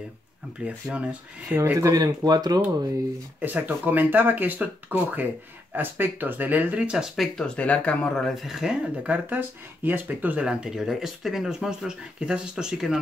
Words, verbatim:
ampliaciones. Finalmente eh, te vienen cuatro y... Exacto, comentaba que esto coge aspectos del Eldritch, aspectos del Arkham Horror L C G, el de cartas, y aspectos del anterior. Esto te vienen los monstruos, quizás esto sí que no